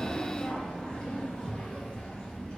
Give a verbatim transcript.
(no speech)